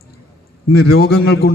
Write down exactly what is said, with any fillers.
ഇന്ന് രോഗങ്ങൾ കൊണ്ട്